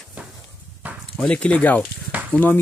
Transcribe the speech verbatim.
Olha que legal. O nome